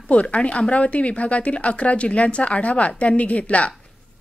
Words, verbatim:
नागपूर आणि अमरावती विभागातील अकरा जिल्ह्यांचा आढावा त्यांनी घेतला.